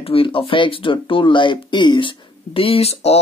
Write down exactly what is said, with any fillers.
will affect the tool life is these all